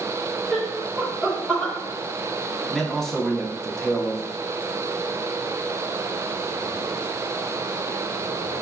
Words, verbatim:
And then also where the, the tail of